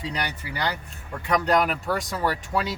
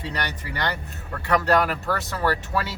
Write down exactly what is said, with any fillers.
P nine three nine, or come down in person. We're at twenty